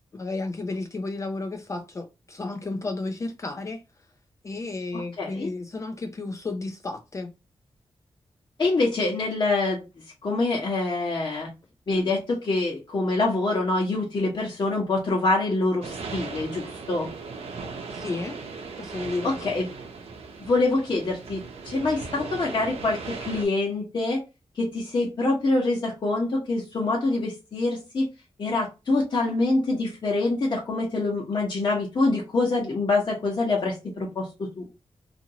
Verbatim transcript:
Magari anche per il tipo di lavoro che faccio, so anche un po' dove cercare e Okay. quindi sono anche più soddisfatte. E invece nel siccome, ehm, mi hai detto che come lavoro, no, aiuti le persone un po' a trovare il loro stile, giusto? Sì, possiamo dire così. Okay, volevo chiederti, c'è mai stato magari qualche cliente che ti sei proprio resa conto che il suo modo di vestirsi era totalmente differente da come te lo immaginavi tu, di cosa in base a cosa gli avresti proposto tu?